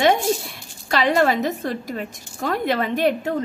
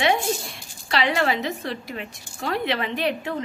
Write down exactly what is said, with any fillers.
கடலை வந்து சுட்டு வச்சிருக்கோம். இதை வந்து எடுத்து